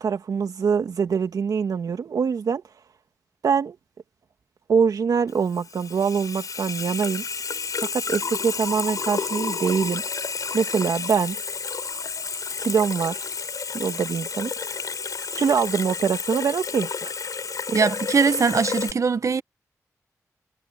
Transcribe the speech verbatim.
tarafımızı zedelediğine inanıyorum. O yüzden ben orijinal olmaktan, doğal olmaktan yanayım. Fakat estetiğe tamamen karşıyım değilim. Mesela ben kilom var. Kilolda bir insanım. Kilo aldırma operasyonu ben okey. Ya bir kere sen aşırı kilolu değil.